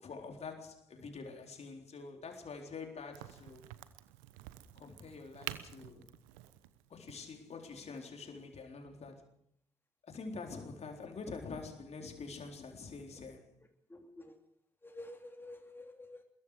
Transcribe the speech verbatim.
for of that video that you're seeing. So that's why it's very bad to compare your life to what you see, what you see on social media and all of that. I think that's for that. I'm going to advance to the next questions that says, uh,